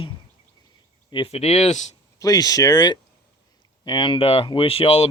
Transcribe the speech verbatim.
If it is, please share it. And uh, wish you all the